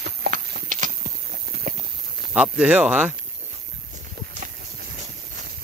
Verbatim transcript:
Up the hill, huh?